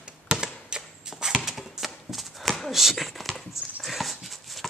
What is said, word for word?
Oh shit.